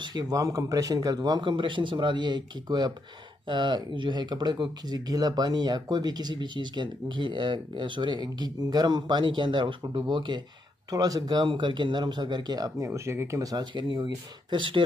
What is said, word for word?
उसकी warm compression कर दो। वार्म कंप्रेशन से मुराद ये है कि कोई आप जो है कपड़े को किसी गीला पानी या कोई भी किसी भी चीज़ के सॉरी गर्म पानी के अंदर उसको डुबो के थोड़ा सा गर्म करके नरम सा करके आपने उस जगह की मसाज करनी होगी। फिर